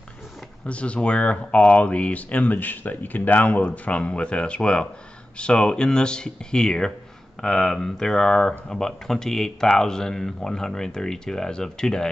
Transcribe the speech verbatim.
This is where all these images that you can download from with as well. So in this here, um, there are about twenty-eight thousand one hundred thirty-two as of today.